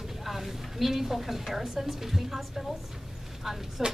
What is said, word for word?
um, meaningful comparisons between hospitals. Um, so